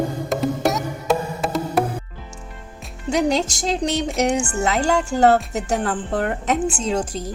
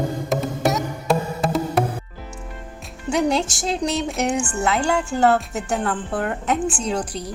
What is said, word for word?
The next shade name is Lilac Love with the number M zero three.